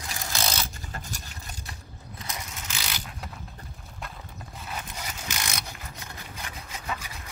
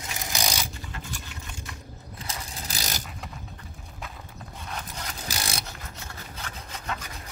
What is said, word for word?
(no speech)